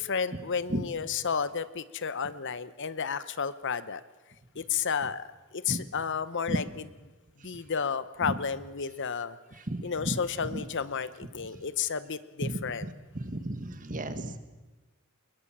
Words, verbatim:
Different when you saw the picture online and the actual product. It's uh it's uh more likely be the problem with uh you know social media marketing. It's a bit different. Yes.